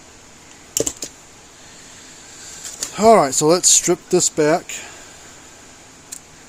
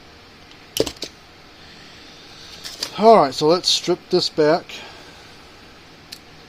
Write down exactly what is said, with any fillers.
Alright, so let's strip this back.